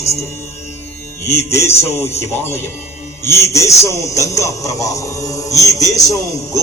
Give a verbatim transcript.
ఈ దేశం హిమాలయం, ఈ దేశం గంగా ప్రవాహం, ఈ దేశం